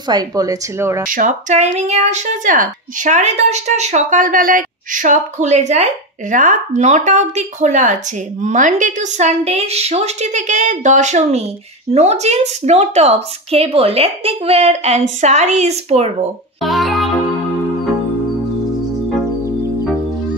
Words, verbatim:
Five বলেছিল ওরা। সব টাইমিং এ আসা যাক। সাড়ে দশটা সকালবেলায় সব খুলে যায়, রাত নটা অবধি খোলা আছে। মানডে টু সানডে, ষষ্ঠী থেকে Dashami. No jeans no tops, cable ethnic wire and saris পরবো।